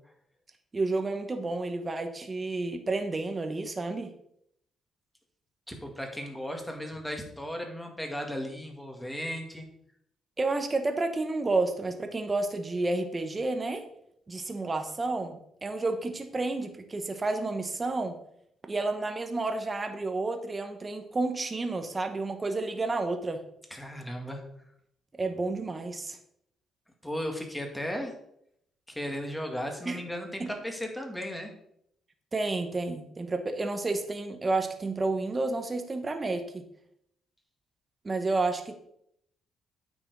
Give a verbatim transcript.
E o jogo é muito bom, ele vai te prendendo ali, sabe? Tipo, pra quem gosta mesmo da história, mesma pegada ali, envolvente. Eu acho que até pra quem não gosta, mas pra quem gosta de R P G, né? De simulação, é um jogo que te prende, porque você faz uma missão e ela na mesma hora já abre outra e é um trem contínuo, sabe? Uma coisa liga na outra. Caramba. É bom demais. Pô, eu fiquei até querendo jogar. Se não me engano, tem pra P C também, né? Tem, tem, tem pra, eu não sei se tem, eu acho que tem pra Windows, não sei se tem pra Mac, mas eu acho que